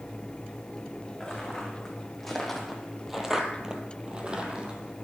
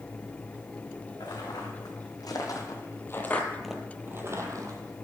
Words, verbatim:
(no speech)